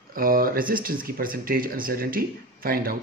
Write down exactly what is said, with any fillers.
resistance की percentage uncertainty find out